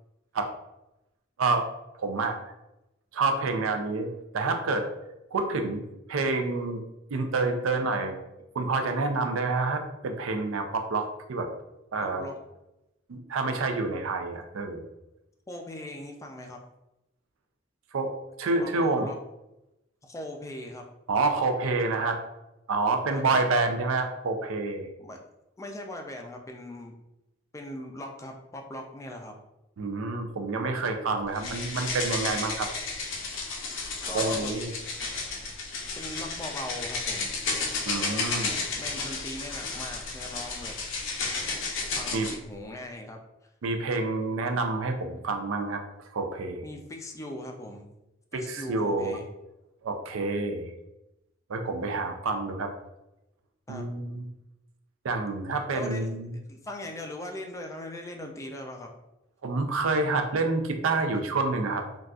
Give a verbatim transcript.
ครับก็ผมอะชอบเพลงแนวนี้แต่ถ้าเกิดพูดถึงเพลงอินเตอร์อินเตอร์หน่อยคุณพอจะแนะนำได้ไหมครับเป็นเพลงแนวป๊อปร็อกที่แบบเออถ้าไม่ใช่อยู่ในไทยอ่ะเออโคเพลงนี้ฟังไหมครับชื่อชื่อวงโคเพครับอ๋อโคเพนะครับอ๋อเป็นบอยแบนด์ใช่ไหมโคเพไม่ไม่ใช่บอยแบนด์ครับเป็นเป็นล็อกครับป๊อปล็อกนี่แหละครับอืมผมยังไม่เคยฟังเลยครับมันมันเป็นยังไงบ้างครับโอ้นี้เป็นล็อกเบาๆครับผมอืมไม่ดนตรีไม่หนักมากแค่ร้องแบบมีหูง่ายครับมีเพลงแนะนำให้ผมฟังบ้างครับโคเพมี Fix You ครับผม Fix You โอเคไว้ผมไปหาฟังดูครับอย่างถ้าเป็นฟังอย่างเดียวหรือว่าเล่นด้วยครับได้เล่นดนตรีด้วยป่ะครับผมเคยหัดเล่นกีตาร์อยู่ช่วงหนึ่งครับ